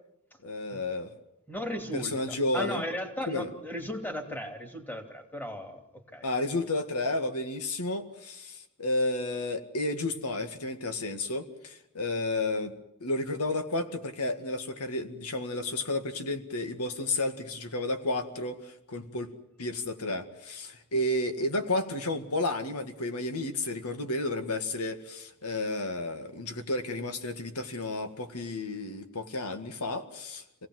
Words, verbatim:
Eh, non risulta. Personaggio... Ah no, in realtà no, risulta da tre, risulta da tre, però ok. Ah, risulta da tre, va benissimo. Eh, e giusto, no, effettivamente ha senso. Eh, lo ricordavo da quattro perché nella sua carriera, diciamo nella sua squadra precedente, i Boston Celtics, giocava da quattro con Paul Pierce da tre. E, e da quattro, diciamo, un po' l'anima di quei Miami Heat, se ricordo bene, dovrebbe essere eh, un giocatore che è rimasto in attività fino a pochi, pochi anni fa.